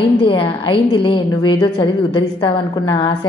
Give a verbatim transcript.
అయింది అయిందిలే, నువ్వేదో చదివి ఉద్ధరిస్తావనుకున్న ఆశ